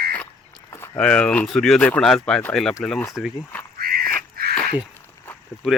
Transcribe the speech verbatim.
सूर्योदय पण आज पाहता येईल आपल्याला मस्तपैकी. तर पुरे